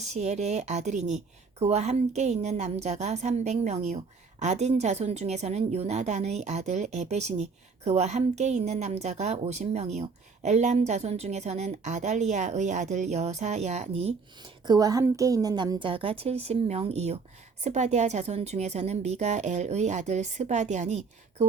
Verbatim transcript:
시엘의 아들이니 그와 함께 있는 남자가 삼백 명이요 아딘 자손 중에서는 요나단의 아들 에벳이니 그와 함께 있는 남자가 오십 명이요 엘람 자손 중에서는 아달리아의 아들 여사야니 그와 함께 있는 남자가 칠십 명이요 스바디아 자손 중에서는 미가엘의 아들 스바디아니 그와